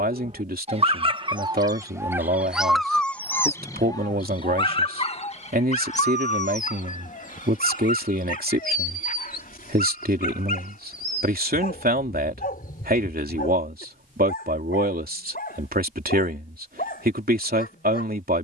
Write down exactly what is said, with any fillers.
Rising to distinction and authority in the lower house, his deportment was ungracious, and he succeeded in making them, with scarcely an exception, his deadly enemies. But he soon found that, hated as he was, both by royalists and Presbyterians, he could be safe only by